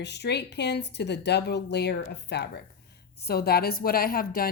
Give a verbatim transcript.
your straight pins to the double layer of fabric. So that is what I have done